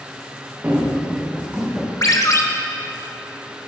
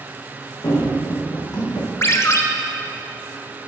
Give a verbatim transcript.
(no speech)